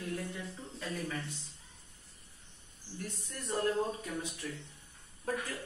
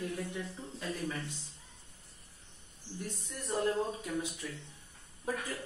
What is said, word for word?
related to elements. This is all about chemistry, but